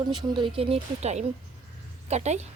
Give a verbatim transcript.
সুন্দরীকে নিয়ে একটু টাইম কাটাই।